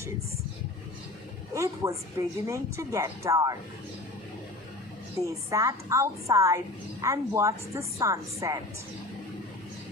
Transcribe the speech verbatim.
It was beginning to get dark. They sat outside and watched the sunset.